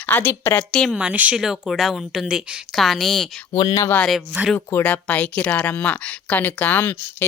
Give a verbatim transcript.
అది ప్రతి మనిషిలో కూడా ఉంటుంది. కానీ ఉన్నవారెవ్వరూ కూడా పైకి రారమ్మా. కనుక